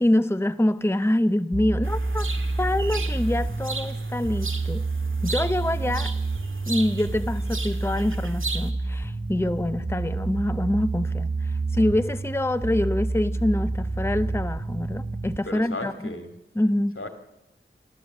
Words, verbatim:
Y nosotras como que, ay, Dios mío, no, no, calma que ya todo está listo. Yo llego allá y yo te paso a ti toda la información. Y yo, bueno, está bien, vamos a, vamos a confiar. Si hubiese sido otra, yo le hubiese dicho, no, está fuera del trabajo, ¿verdad? Está Pero fuera del sabes trabajo. que, Uh -huh. ¿sabes?